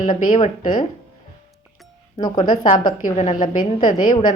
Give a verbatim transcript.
நல்ல வேவட்டு நோக்கறத சாபக்கி உட நல்ல வெந்ததே உட